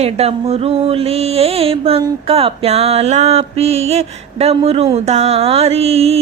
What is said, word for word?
डमरू लिए भंग का प्याला पिए डमरूधारी।